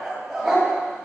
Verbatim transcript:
(no speech)